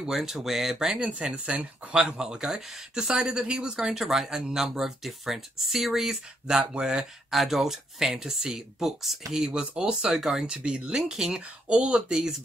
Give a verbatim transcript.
weren't aware, Brandon Sanderson, quite a while ago, decided that he was going to write a number of different series that were adult fantasy books. He was also going to be linking all of these